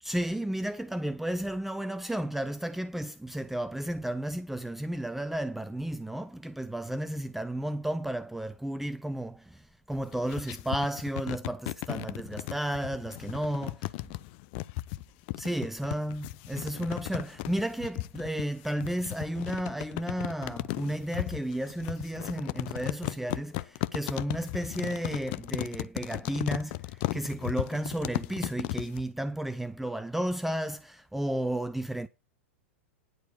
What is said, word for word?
Sí, mira que también puede ser una buena opción. Claro está que pues se te va a presentar una situación similar a la del barniz, ¿no? Porque pues vas a necesitar un montón para poder cubrir como, como todos los espacios, las partes que están más desgastadas, las que no. Sí, esa, esa es una opción. Mira que eh, tal vez hay una, hay una, una idea que vi hace unos días en, en redes sociales que son una especie de, de pegatinas que se colocan sobre el piso y que imitan, por ejemplo, baldosas o diferentes